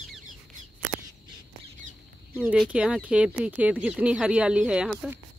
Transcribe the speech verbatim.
देखिए यहाँ खेत ही खेत, कितनी हरियाली है यहाँ पर।